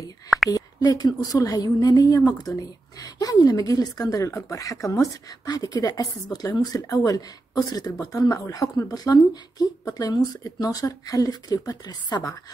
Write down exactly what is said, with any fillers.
هي لكن أصولها يونانية مقدونية. يعني لما جه الإسكندر الأكبر حكم مصر، بعد كده أسس بطليموس الأول أسرة البطالمة أو الحكم البطلمي. جه بطليموس اتناشر خلف كليوباترا السبعة،